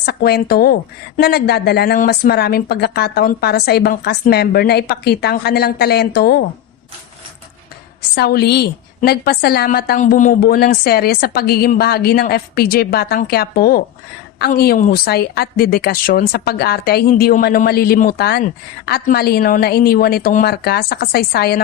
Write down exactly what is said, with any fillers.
sa kwento na nagdadala ng mas maraming pagkakataon para sa ibang cast member na ipakita ang kanilang talento. Sa uli, nagpasalamat ang bumubuo ng serye sa pagiging bahagi ng F P J Batang Quiapo. Ang iyong husay at dedikasyon sa pag-arte ay hindi umano malilimutan at malinaw na iniwan itong marka sa kasaysayan ng